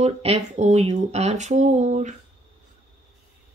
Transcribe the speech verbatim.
F O U R, four.